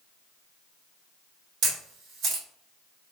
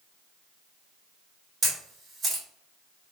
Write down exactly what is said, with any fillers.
(no speech)